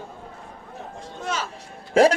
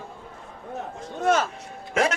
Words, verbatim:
on